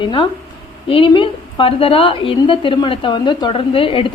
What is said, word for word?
அப்படின்னா இனிமேல் ஃபர்தராக இந்த திருமணத்தை வந்து தொடர்ந்து எடுத்து